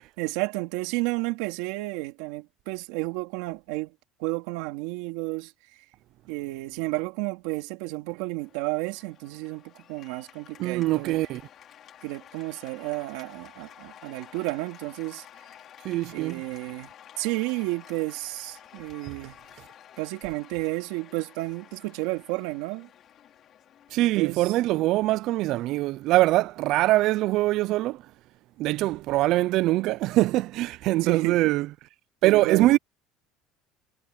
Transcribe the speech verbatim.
Exacto, entonces sí, no, no empecé, también pues ahí juego con, la- ahí juego con los amigos, eh, sin embargo como pues se empezó un poco limitado a veces, entonces sí es un poco como más Mm, ok. complicadito querer como estar a, a- a- a- a la altura, ¿no? Entonces, Sí, sí. eh, sí, y pues eh, básicamente eso, y pues también escuché lo del Fortnite, ¿no? Sí, Fortnite Entonces, lo juego más con mis amigos. La verdad, rara vez lo juego yo solo. De hecho, probablemente nunca. sí, Entonces, pero es igual. muy